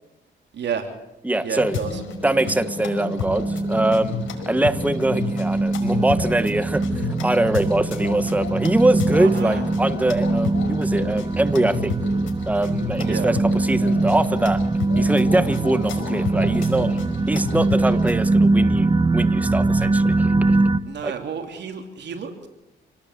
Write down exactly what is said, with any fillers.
Yeah. Yeah, yeah, so that makes sense then in that regard. Um, and left winger, yeah, I know. Martinelli, I don't rate Martinelli whatsoever. He was good, like under, um, who was it? Um, Emery, I think, um, in his yeah. first couple of seasons. But after that, he's, he's definitely fallen off a cliff. Like he's not, he's not the type of player that's going to win you, win you stuff essentially. No, like, well, he he looked